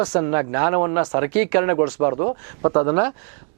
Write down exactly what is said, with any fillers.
ಜ್ಞಾನವನ್ನು ಸರಕೀಕರಣಗೊಳಿಸಬಾರ್ದು ಮತ್ತು ಅದನ್ನು